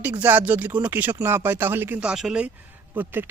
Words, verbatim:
সঠিক জাত যদি কোনো কৃষক না পায় তাহলে কিন্তু আসলেই প্রত্যেক